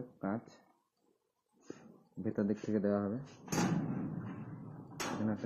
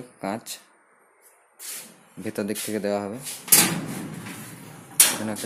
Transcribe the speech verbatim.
কাঁচ ভেতর দিক থেকে দেওয়া হবে।